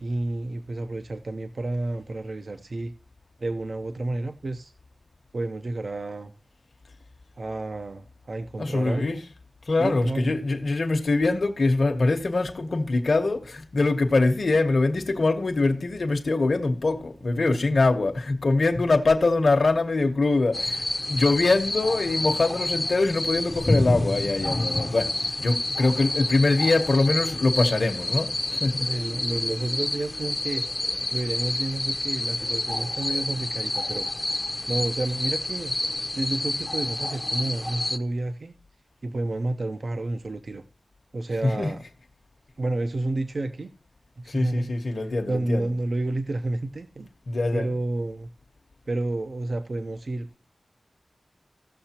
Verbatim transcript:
y, y, pues aprovechar también para, para revisar si de una u otra manera pues podemos llegar a, a, a A encontrar algo. sobrevivir. Sí, Claro, es que no, yo, yo, yo ya me estoy viendo que es, ma- parece más co- complicado de lo que parecía, ¿eh? Me lo vendiste como algo muy divertido y ya me estoy agobiando un poco. Me veo sin agua, comiendo una pata de una rana medio cruda, lloviendo y mojándonos enteros y no pudiendo coger el agua. Ya, ya, no, no. Bueno, yo creo que el, el primer día por lo menos lo pasaremos, ¿no? el- los, los otros días como que lo iremos viendo porque la situación está medio complicadita, pero no, o sea, mira que yo, yo creo que podemos hacer como un solo viaje y podemos matar un pájaro de un solo tiro. O sea, bueno, eso es un dicho de aquí, Sí, sí, sí, sí, lo entiendo, lo no, no, entiendo. no lo digo literalmente, Ya, ya. pero, pero, o sea, podemos ir